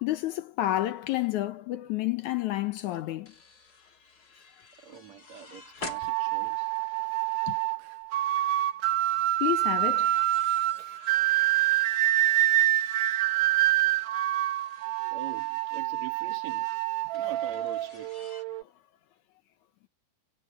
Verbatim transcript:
This is a palate cleanser with mint and lime sorbet. Oh my god, that's classic choice. Please have it. Oh, it's refreshing, not overall sweet.